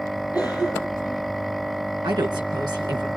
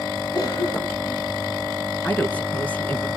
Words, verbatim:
I don't suppose he ever